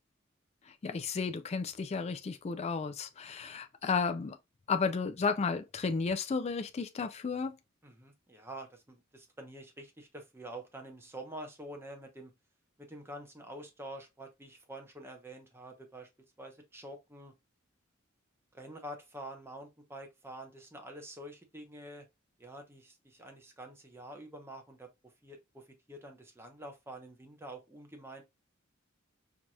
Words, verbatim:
Ja, ich sehe, du kennst dich ja richtig gut aus. Ähm, aber du sag mal, trainierst du richtig dafür? Mhm. Ja, das m das trainiere ich richtig dafür, auch dann im Sommer so, ne, mit dem mit dem ganzen Ausdauersport, wie ich vorhin schon erwähnt habe, beispielsweise Joggen, Rennradfahren, Mountainbike-Fahren. Das sind alles solche Dinge, ja, die ich die ich eigentlich das ganze Jahr über mache und da profiert profitiert dann das Langlauffahren im Winter auch ungemein